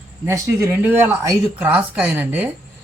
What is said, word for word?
Next ఇది రెండు వేల ఐదు క్రాస్ కాయిన్ అండి.